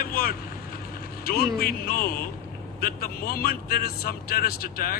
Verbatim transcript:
Word. Don't hmm. we know that the moment there is some terrorist attack,